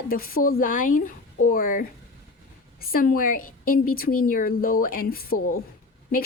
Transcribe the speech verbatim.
the full line or somewhere in between your low and full. Make